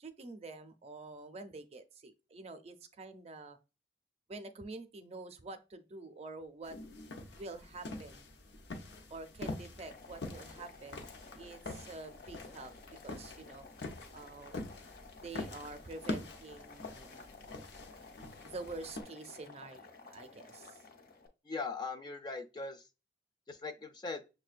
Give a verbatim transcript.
treating them or when they get sick. You know, it's kind of when a community knows what to do or what will happen or can detect what will happen, it's a big help because you know uh, they are preventing the worst case scenario, I guess. Yeah, um, you're right. Because just like you've said,